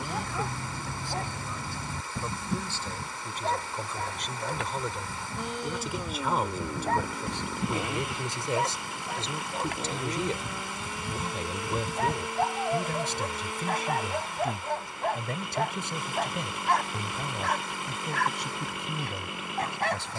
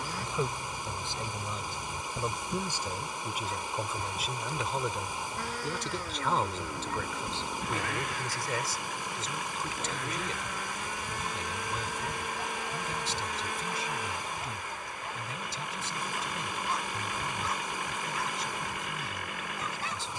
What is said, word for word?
I hope they'll stay the night. And on Thursday, which is a confirmation and a holiday, we are to get Charles over to breakfast. We hope Missus S does not quit Tangier. Why and wherefore? Go downstairs and finish your work, do. And then take yourself up to bed. And I thought that she could Kingo.